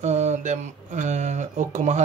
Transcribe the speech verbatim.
දැන් ඔක්කොම